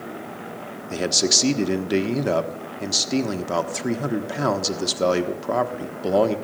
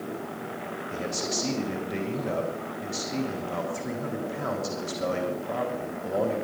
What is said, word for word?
They had succeeded in digging it up and stealing about three hundred pounds of this valuable property belonging